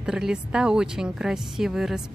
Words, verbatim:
Листа очень красивый, распределенный.